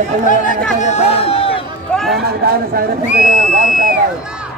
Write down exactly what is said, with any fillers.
Nama kita